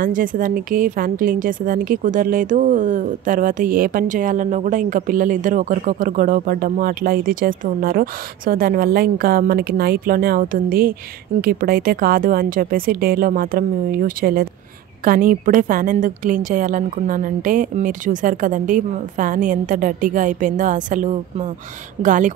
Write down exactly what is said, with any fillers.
Fan చేసేదానికి fan clean చేసేదానికి కుదరలేదు. తర్వాత ఏ పని చేయాలన్నా కూడా ఇంకా పిల్లలు ఇద్దరు ఒకరికొకరు గొడవ పడ్డము అట్లా ఇది చేస్తూ ఉన్నారు. సో దానివల్ల ఇంకా మనకి నైట్లోనే అవుతుంది, ఇంక ఇప్పుడైతే కాదు అని చెప్పేసి డేలో మాత్రం యూజ్ చేయలేదు. కానీ ఇప్పుడే ఫ్యాన్ ఎందుకు క్లీన్ చేయాలనుకున్నానంటే మీరు చూసారు కదండి ఫ్యాన్ ఎంత డర్టీగా అయిపోయిందో, అసలు గాలి